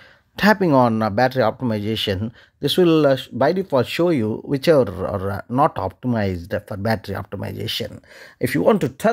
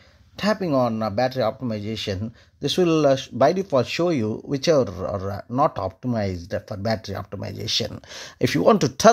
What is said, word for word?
Tapping on uh, battery optimization, this will uh, by default show you which are, are uh, not optimized for battery optimization. If you want to touch